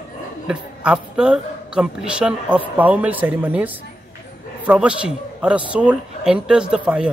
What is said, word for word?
that after completion of power mill ceremonies, Fravashi or a soul enters the fire.